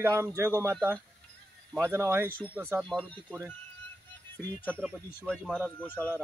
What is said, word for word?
राम जय गो माता। माझं नाव आहे शिवप्रसाद मारुती कोरे, श्री छत्रपती शिवाजी महाराज गोशाळा।